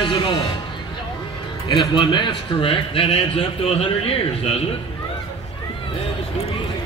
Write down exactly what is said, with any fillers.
At all. And if my math's correct, that adds up to one hundred years, doesn't it?